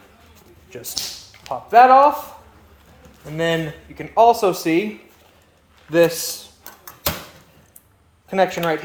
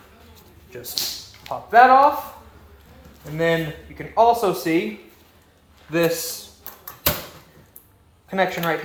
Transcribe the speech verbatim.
Just pop that off. And then you can also see this connection right here.